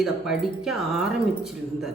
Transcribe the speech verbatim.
இதை படிக்க ஆரம்பிச்சிருந்தது.